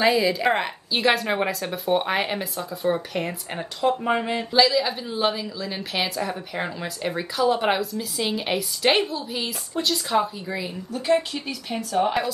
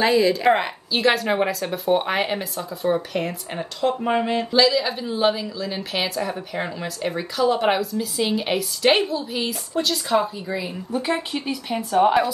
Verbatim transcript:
layered. Alright, you guys know what I said before. I am a sucker for a pants and a top moment. Lately, I've been loving linen pants. I have a pair in almost every color, but I was missing a staple piece, which is khaki green. Look how cute these pants are. I also